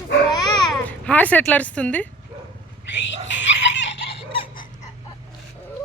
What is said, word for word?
Horse ఎట్లా అరుస్తుంది?